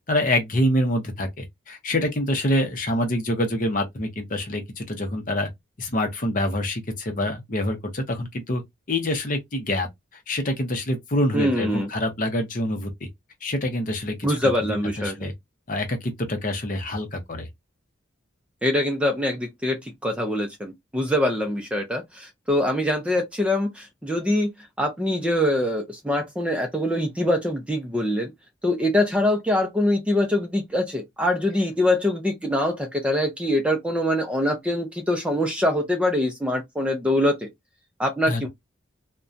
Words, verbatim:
তারা একঘেয়েমির মধ্যে থাকে। সেটা কিন্তু আসলে সামাজিক যোগাযোগের মাধ্যমে কিন্তু আসলে কিছুটা যখন তারা স্মার্টফোন ব্যবহার শিখেছে বা ব্যবহার করছে, তখন কিন্তু এই যে আসলে একটি গ্যাপ, সেটা কিন্তু আসলে পূরণ হয়ে যায় এবং হুম, খারাপ লাগার যে অনুভূতি, সেটা কিন্তু আসলে বুঝতে কিছুটা তখন পারলাম তাকে আসলে বিষয়টা। আ একাকিত্বটাকে আসলে হালকা করে। এটা কিন্তু আপনি একদিক থেকে ঠিক কথা বলেছেন। বুঝতে পারলাম বিষয়টা। তো আমি জানতে চাচ্ছিলাম যদি আপনি যে স্মার্টফোনের এতগুলো ইতিবাচক দিক বললেন, তো এটা ছাড়াও কি আর কোনো ইতিবাচক দিক আছে? আর যদি ইতিবাচক দিক নাও থাকে তাহলে কি এটার কোনো মানে অনাকাঙ্ক্ষিত সমস্যা হতে পারে এই স্মার্টফোনের দৌলতে? আপনার আ কি